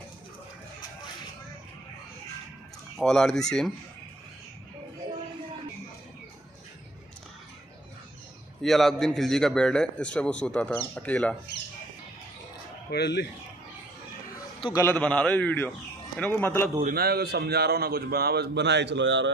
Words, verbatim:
all are the same. ये अलाउद्दीन खिलजी का bed है, इस पर वो सोता था अकेला। तो गलत बना रहे वीडियो, इन्हें कोई मतलब थोड़ी ना है, अगर समझा रहा हूँ ना कुछ बना बस बनाए चलो यार।